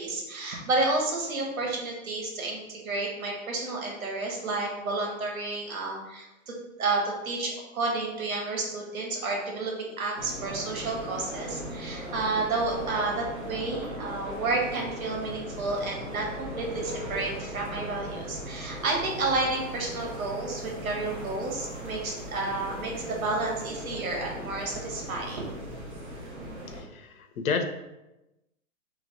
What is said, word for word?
But I also see opportunities to integrate my personal interests like volunteering uh, to, uh, to teach coding to younger students or developing apps for social causes. Uh, though, uh, that way, uh, work can feel meaningful and not completely separate from my values. I think aligning personal goals with career goals makes uh, makes the balance easier and more satisfying. That